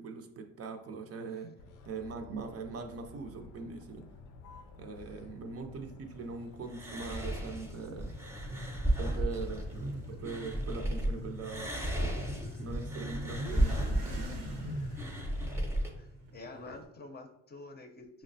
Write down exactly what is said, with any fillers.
quello spettacolo, cioè è magma, è magma fuso, quindi sì, è molto difficile non consumare sempre, sempre proprio quell'attenzione, quella non essere intrattenuti. E un altro mattone che ti